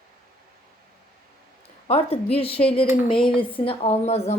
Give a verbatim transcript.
Artık bir şeylerin meyvesini alma zamanı.